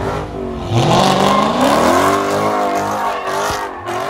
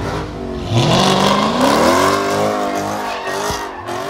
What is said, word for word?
(no speech)